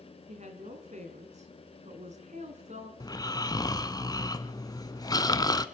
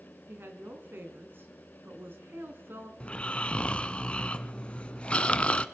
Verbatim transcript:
He had no favorites, but was hailed fellow